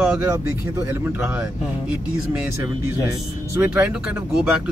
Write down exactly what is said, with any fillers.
अगर आप देखें तो एलिमेंट रहा है एटीज़ में, सेवेंटीज़ में, so we are trying to kind of go back to